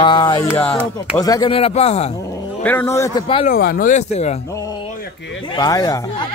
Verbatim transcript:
Vaya. O sea que no era paja. No. Pero no de este palo, va, no de este, ¿verdad? No, de aquel. Vaya.